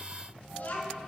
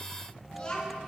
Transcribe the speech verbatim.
Yeah.